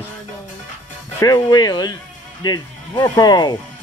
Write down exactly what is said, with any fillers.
Phil Whelan did fuck all.